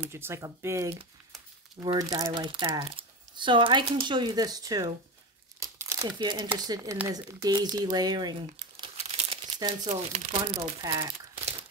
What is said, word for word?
It's like a big word die like that. So I can show you this too, if you're interested in this Daisy Layering Stencil Bundle Pack.